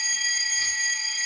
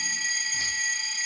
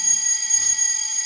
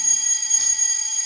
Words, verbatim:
(no speech)